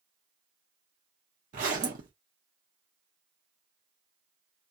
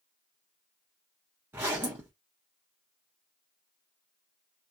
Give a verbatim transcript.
(no speech)